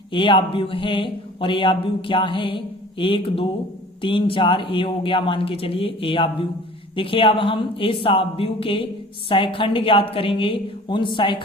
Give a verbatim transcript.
ए आव्यूह है और ए आव्यूह क्या है, एक दो तीन चार, ए हो गया मान के चलिए ए आव्यूह। देखिए अब हम इस आव्यूह के सहखंड ज्ञात करेंगे। उन सह